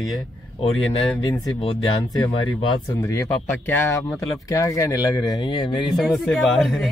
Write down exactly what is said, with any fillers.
है और ये नवीन से बहुत ध्यान से हमारी बात सुन रही है। पापा क्या मतलब क्या कहने लग रहे हैं, ये मेरी समझ से बाहर है।